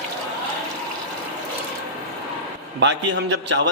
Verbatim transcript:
बाकी हम जब चावल